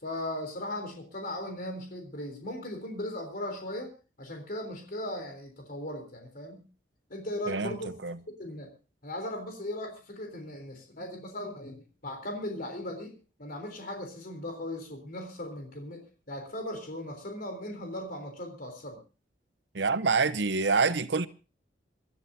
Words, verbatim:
فصراحة أنا مش مقتنع أوي إن هي مشكلة بريز، ممكن يكون بريز أفورها شوية عشان كده المشكلة يعني تطورت، يعني فاهم. أنت إيه رأيك برضه فهمتك في اه. فكرة إن، أنا عايز أعرف بس إيه رأيك في فكرة إن إن السنة دي مثلا يعني مع كم اللعيبة دي ما نعملش حاجة السيزون ده خالص وبنخسر من كمية، يعني كفاية برشلونة خسرنا منها الأربع ماتشات بتوع السبب. يا عم عادي عادي، كل